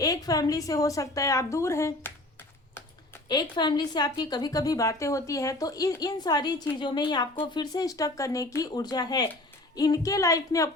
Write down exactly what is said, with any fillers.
एक फैमिली से हो सकता है आप दूर हैं, एक फैमिली से आपकी कभी कभी बातें होती है, तो इन इन सारी चीज़ों में ही आपको फिर से स्टक करने की ऊर्जा है। इनके लाइफ में